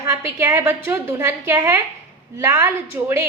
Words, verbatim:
यहाँ पे क्या है बच्चों, दुल्हन क्या है, लाल जोड़े